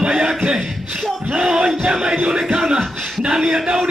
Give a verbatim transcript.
yake. Roho njema ilionekana ndani ya Daudi.